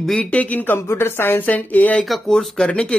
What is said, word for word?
BTech in computer science and AI का course करने के